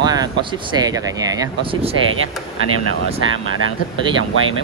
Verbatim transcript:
có, có ship xe cho cả nhà nhé, có ship xe nhé. Anh em nào ở xa mà đang thích với cái dòng quay mấy